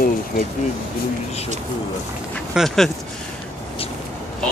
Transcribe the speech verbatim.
Olmuş bak, bunun bizi şapıyorlar.